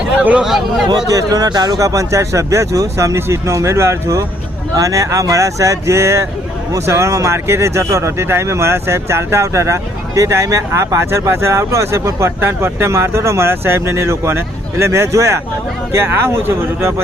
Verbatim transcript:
હું કેશોદના તાલુકા પંચાયત સભ્ય છું, સમની સીટનો ઉમેદવાર છું. અને આ મહારાજ સાહેબ જે હું સવારમાં માર્કેટે જતો હતો તે ટાઈમે મહારાજ સાહેબ ચાલતા આવતા હતા. તે ટાઈમે આ પાછળ પાછળ આવતો હશે પણ પટ્ટા પટ્ટે મારતો હતો મહારાજ સાહેબને એ લોકોને. એટલે મેં જોયા કે આ શું છે બધું. તો